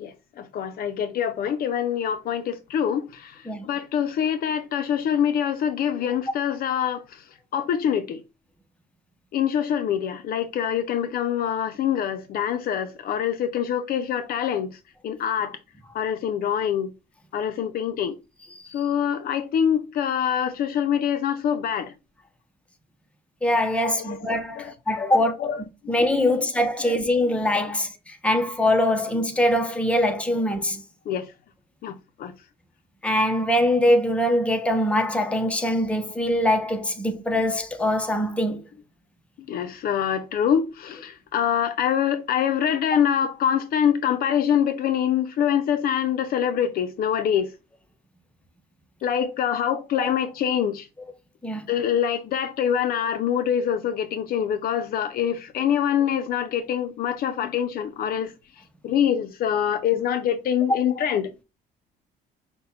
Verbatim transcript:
Yes, of course, I get your point. Even your point is true. Yeah. But to say that uh, social media also give youngsters uh, opportunity in social media, like uh, you can become uh, singers, dancers, or else you can showcase your talents in art, or else in drawing, or else in painting. So I think uh, social media is not so bad. Yeah, yes, but at what many youths are chasing likes and followers instead of real achievements. Yes, of course. And when they do not get a much attention, they feel like it's depressed or something. Yes, uh, true. Uh, I will, I have read an uh, constant comparison between influencers and the celebrities nowadays, like uh, how climate change, Yeah. l- like that even our mood is also getting changed because uh, if anyone is not getting much of attention or else reels uh, is not getting in trend,